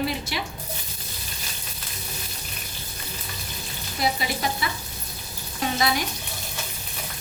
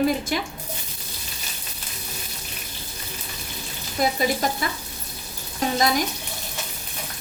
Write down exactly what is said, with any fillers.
मिरच्या, कढीपत्ता, शेंगदाणे,